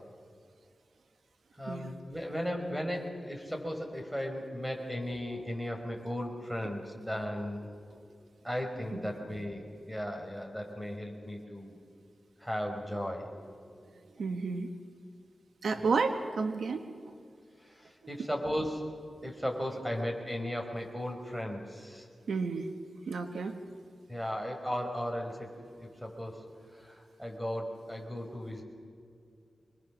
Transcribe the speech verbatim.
Yeah. Um, whe- when I when I if suppose if I met any any of my old friends, then I think that may yeah yeah that may help me to have joy. Uh, what? Come again? If suppose if suppose I met any of my old friends, Mm-hmm. Okay. yeah, I- or or else if if suppose I go I go to visit